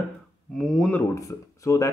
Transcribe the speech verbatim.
മൂന്ന് Roots. So that